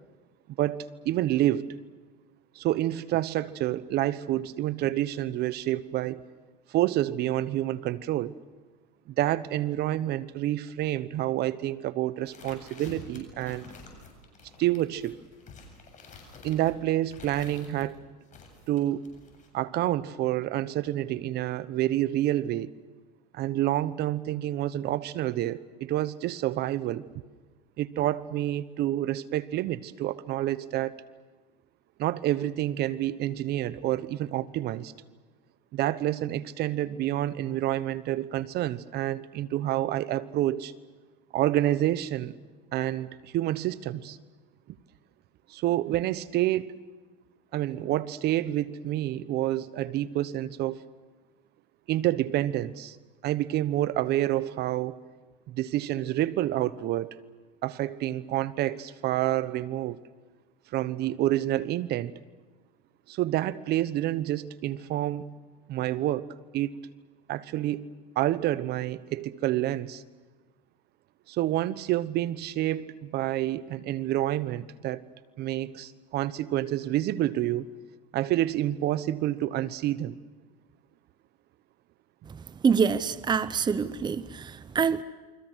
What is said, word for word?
but even lived. So, infrastructure, life foods, even traditions were shaped by forces beyond human control. That environment reframed how I think about responsibility and stewardship. In that place, planning had to account for uncertainty in a very real way, and long term thinking wasn't optional there, it was just survival. It taught me to respect limits, to acknowledge that not everything can be engineered or even optimized. That lesson extended beyond environmental concerns and into how I approach organization and human systems. So when I stayed, I mean, what stayed with me was a deeper sense of interdependence. I became more aware of how decisions ripple outward, affecting contexts far removed from the original intent. So that place didn't just inform my work, it actually altered my ethical lens. So once you've been shaped by an environment that makes consequences visible to you, I feel it's impossible to unsee them. Yes, absolutely. And